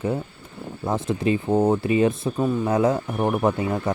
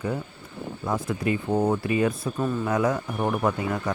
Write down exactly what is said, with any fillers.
இருக்குது. Last three four three இயர்ஸுக்கும் மேலே road பார்த்திங்கன்னா